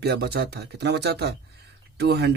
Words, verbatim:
रुपया बचा था। कितना बचा था? Two hundred